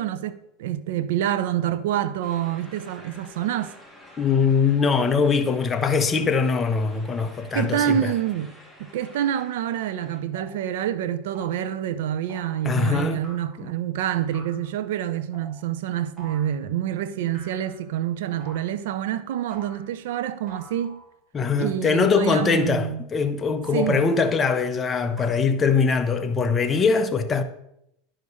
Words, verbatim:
¿Conoces este, Pilar, Don Torcuato, viste esas, esas zonas? Mm, No, no ubico mucho, capaz que sí, pero no, no, no conozco Que tanto así. pe- están, que están a una hora de la capital federal, pero es todo verde todavía y por ahí Ajá. algunos, algún country, qué sé yo, pero que es una, son zonas de- de- muy residenciales y con mucha naturaleza. Bueno, es como, donde estoy yo ahora es como así Ajá. Te y noto podíamos, contenta. Eh, po- como sí. pregunta clave ya para ir terminando. ¿Volverías o estás?